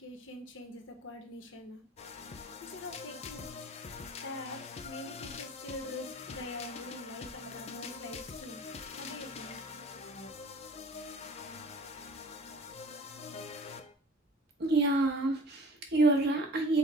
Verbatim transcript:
Education changes the coordination. Instead of taking that, many people still risk their own life and others' lives too. What do you think? Yeah, you're right.